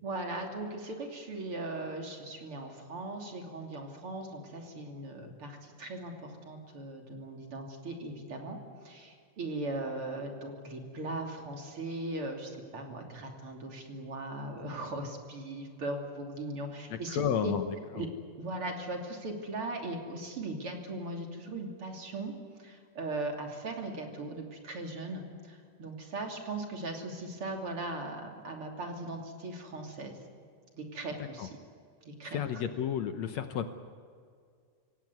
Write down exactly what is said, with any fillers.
Voilà, donc c'est vrai que je suis, heu, je suis née en France, j'ai grandi en France, donc ça, c'est une partie très importante, heu, de mon identité, évidemment. Et heu, donc les plats français, heu, je sais pas moi, gratin dauphinois, heu, roast beef, beurre bourguignon, mais surtout D'accord, l d'accord. voilà, tu vois, tous ces plats et aussi les gâteaux. Moi, j'ai toujours une passion, heu, à faire les gâteaux depuis très jeune. Donc ça, je pense que j'associe ça, voilà, à à ma part d'identité française. Les crêpes D'accord. aussi, les Faire crêpes. les gâteaux, le le faire toi